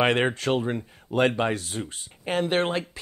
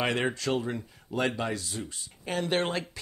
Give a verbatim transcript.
by their children led by Zeus. And they're like